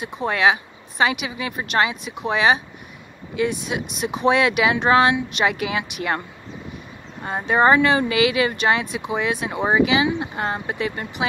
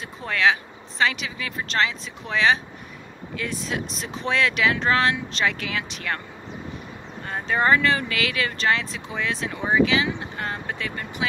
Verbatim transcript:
Sequoia. Scientific name for giant sequoia is Sequoiadendron giganteum. Uh, there are no native giant sequoias in Oregon, um, but they've been planted